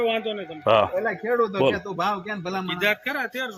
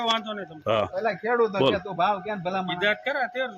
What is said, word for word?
વાંધો નહીં તમે. હા, પેલા ખેડૂતો કે તું ભાવ કેમ ભલામણ કીધા ખરા તેર